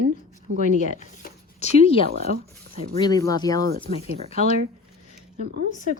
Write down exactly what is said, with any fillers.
I'm going to get two yellow, because I really love yellow. That's my favorite color. I'm also